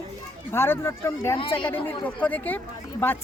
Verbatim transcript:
Bharatanatyam dance একাডেমির পক্ষ থেকে বাচ্চা